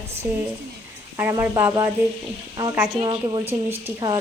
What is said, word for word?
আছে। আর আমার বাবাদের আমার কাকিমাকে বলছে মিষ্টি খাওয়ার